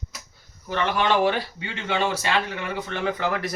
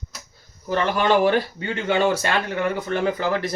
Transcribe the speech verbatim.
ஒரு அழகான ஒரு பியூட்டிஃபுல்லான ஒரு சாண்டல் கலருக்கு ஃபுல்லாமே ஃப்ளவர் டிசைன்